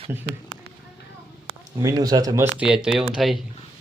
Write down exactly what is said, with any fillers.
મીનુ સાથે મસ્તી આજ તો એવું થાય.